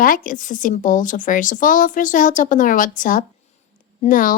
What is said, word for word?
Back, it's simple. So first of all, first we have to open our WhatsApp. Now,